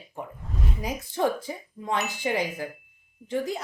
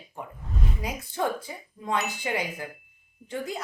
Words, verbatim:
করে। নেক্সট হচ্ছে ময়েশ্চারাইজার। যদি